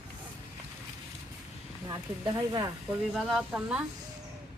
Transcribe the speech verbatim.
না ঠিক দেখাইবা কবি বাবা আপনার না